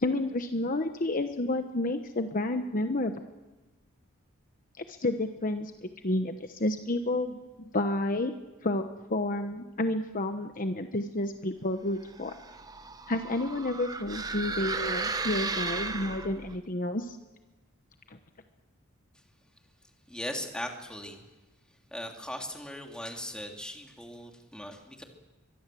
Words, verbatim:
I mean, personality is what makes a brand memorable. It's the difference between a business people buy from, from I mean, from and a business people root for. Has anyone ever told you they are your guide more than anything else? Yes, actually. A customer once said she bought my because